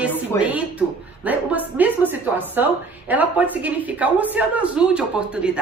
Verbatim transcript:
Conhecimento, né? Uma mesma situação, ela pode significar um oceano azul de oportunidade.